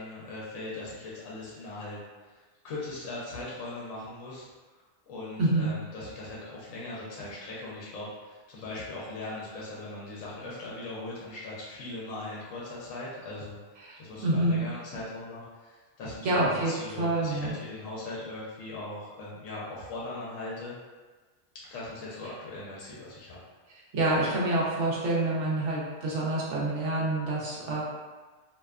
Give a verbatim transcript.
äh, fällt, dass ich jetzt alles innerhalb kürzester Zeiträume machen muss und, Mhm. ähm, dass ich das halt auf längere Zeit strecke. Und ich glaube, zum Beispiel auch Lernen ist besser, wenn man die Sachen öfter wiederholt, anstatt viele Mal in kurzer Zeit. Also, dass man's über 'n Mhm. längeren Zeitraum macht. Das sind so Ja, auf meine jeden Ziele und Fall, dass ich halt ja. hier den Haushalt irgendwie auch, ähm, ja, auf Vordermann halte. Das ist jetzt so aktuell mein Ziel, was ich habe. Ja, ich kann mir auch vorstellen, wenn man halt besonders beim Lernen das, äh